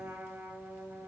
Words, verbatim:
(no speech)